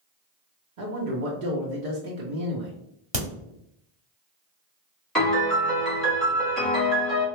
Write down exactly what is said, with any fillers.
I wonder what Dilworthy does think of me anyway.